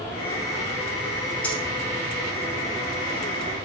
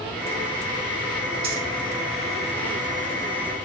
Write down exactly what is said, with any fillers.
(no speech)